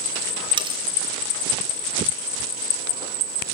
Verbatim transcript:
(no speech)